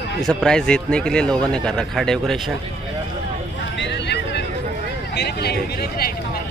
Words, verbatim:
ये सब प्राइज जीतने के लिए लोगों ने कर रखा है डेकोरेशन।